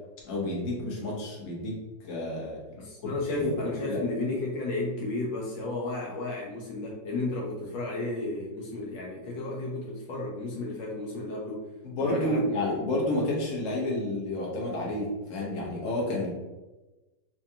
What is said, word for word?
او بيديك مش ماتش، بيديك آه، بس انا كل شايف انا كل شايف ان فيني كده كده لعيب كبير، بس هو واقع واقع الموسم ده، لان انت لو كنت بتتفرج عليه الموسم اللي- يعني كده كده اكيد كنت بتتفرج الموسم اللي فات والموسم اللي قبله. لا برضو كان يعني برضو ما كانش اللعيب اللي يعتمد عليه، فاهم يعني؟ اه كان